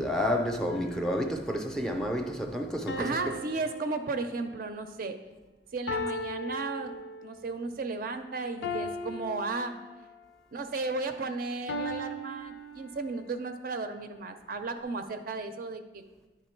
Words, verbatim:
Hables o microhábitos, por eso se llama hábitos atómicos. Son cosas Ajá, que... sí, es como por ejemplo, no sé, si en la mañana, no sé, uno se levanta y es como, ah, no sé, voy a poner la alarma quince minutos más para dormir más. Habla como acerca de eso, de que